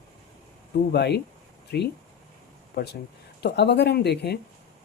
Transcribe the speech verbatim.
Two by three percent. तो अब अगर हम देखें